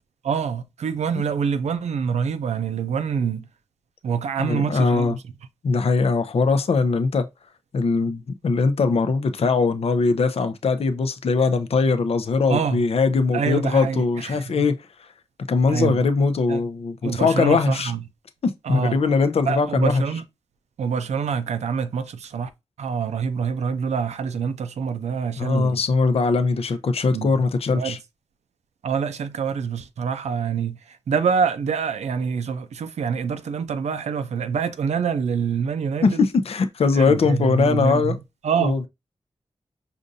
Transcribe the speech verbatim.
اه في جوان، ولا والاجوان رهيبه يعني الاجوان، هو كان عامل ماتش غريب آه بصراحه. ده حقيقة، وحوار أصلا إن أنت ال... الإنتر معروف بدفاعه وإن هو بيدافع وبتاع، تيجي تبص تلاقيه بقى ده مطير الأظهرة اه وبيهاجم ايوه ده وبيضغط حقيقي. ومش عارف إيه. ده كان منظر ايوه غريب موت و... ودفاعه كان وبرشلونه بصراحه، وحش. الغريب اه إن الإنتر لا دفاعه كان وبرشلونه، وحش. وبرشلونه كانت عملت ماتش بصراحه رهيب رهيب رهيب، لولا حارس الانتر سومر ده آه شال السومر ده عالمي، ده شال شوية كور ما تتشالش. كوارث. اه لا شال كوارث بصراحه يعني. ده بقى ده يعني شوف شوف يعني اداره الانتر بقى حلوه في بقت اونانا للمان يونايتد. ال- خزويتهم في ونانا ال- اه.